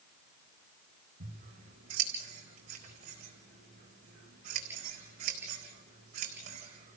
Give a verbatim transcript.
(no speech)